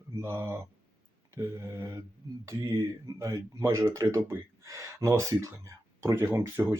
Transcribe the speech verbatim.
на дві, майже три доби на освітлення протягом цього